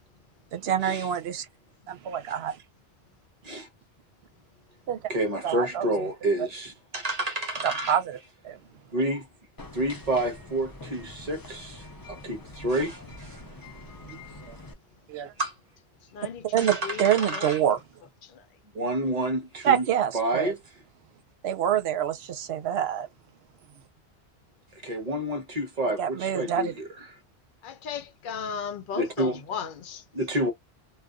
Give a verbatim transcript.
The dinner, you want to do simple like I had. Okay, my first roll is positive. Three, three, five, four, two, six. I'll keep three. Yeah. They're in the, they're in the door. One, one, two, Heck yes, five. They were there. Let's just say that. Okay, one, one, two, five. What should I do here? I take um both those ones. The two.